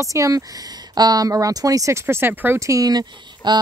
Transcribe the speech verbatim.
calcium, um, around twenty-six percent protein. Um,